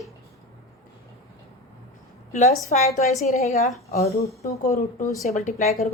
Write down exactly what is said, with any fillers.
plus five तो ऐसे ही रहेगा और रूट टू को रूट टू से मल्टीप्लाई करोगे